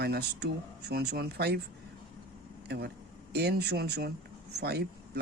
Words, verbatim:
Minus two সমান সমান five. এবার এন সমান সমান ফাইভ